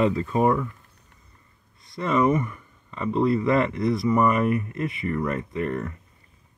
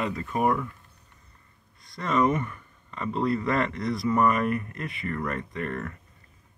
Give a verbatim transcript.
of the car. So I believe that is my issue right there.